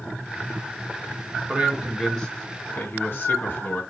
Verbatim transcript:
But I am convinced that he was sick of Lord